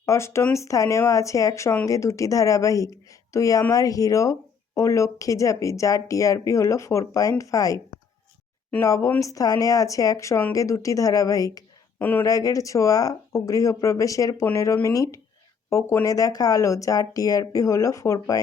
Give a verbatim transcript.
অষ্টম স্থানেও আছে একসঙ্গে দুটি ধারাবাহিক, তুই আমার হিরো ও লক্ষ্মী ঝাঁপি, যার টিআরপি হলো ফোর পয়েন্ট ফাইভ। নবম স্থানে আছে একসঙ্গে দুটি ধারাবাহিক, অনুরাগের ছোঁয়া ও গৃহপ্রবেশের পনেরো মিনিট ও কোণে দেখা আলো, যার টিআরপি হলো ফোর পয়েন্ট